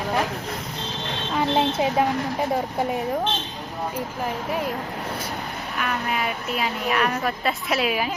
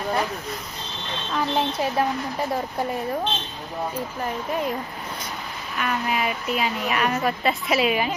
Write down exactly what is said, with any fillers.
Online చేద్దాం అనుకుంటే దొరకలేదు. ఇట్లా అయితే ఆమె టీ అని ఆమె కొత్త వస్తలేదు కానీ